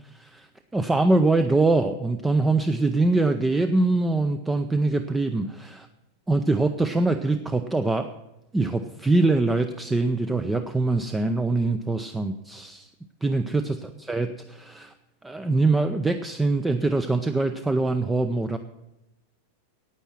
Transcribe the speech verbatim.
Auf einmal war ich da und dann haben sich die Dinge ergeben und dann bin ich geblieben. Und ich habe da schon ein Glück gehabt, aber ich habe viele Leute gesehen, die da herkommen sind ohne irgendwas und bin in kürzester Zeit äh, nicht mehr weg sind, entweder das ganze Geld verloren haben oder